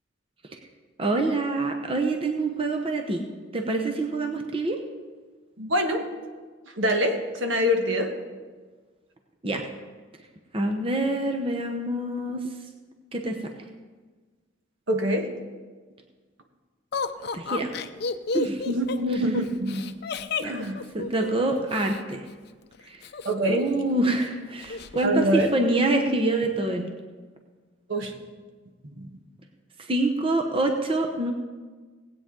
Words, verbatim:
Hola, oye, tengo un juego para ti. ¿Te parece si jugamos trivia? Bueno, dale, suena divertido. Ya. A ver, veamos qué te sale. Ok. Está girando. Ya, se tocó antes. Ok. Uh, ¿cuántas Vamos a ver. sinfonías escribió Beethoven? Ush. ¿Cinco, ocho?